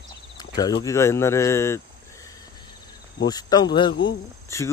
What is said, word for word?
자, 여기가 옛날에 뭐 식당도 하고 지금